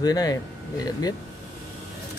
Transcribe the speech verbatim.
Dưới này để nhận biết